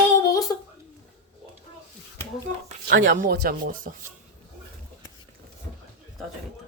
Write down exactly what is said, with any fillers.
어 먹었어. 먹었어? 아니 안 먹었지 안 먹었어. 나중에 있다.